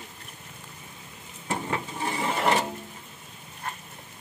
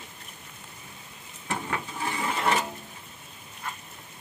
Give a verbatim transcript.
(no speech)